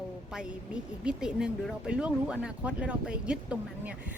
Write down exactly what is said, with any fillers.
ไปมีอีกมิติหนึ่งหรือเราไปล่วงรู้อนาคตแล้วเราไปยึดตรงนั้นเนี่ย